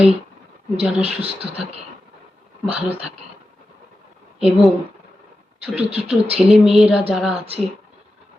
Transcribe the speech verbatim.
যেন সুস্থ থাকে, ভালো থাকে, এবং ছোট ছোট ছেলে মেয়েরা যারা আছে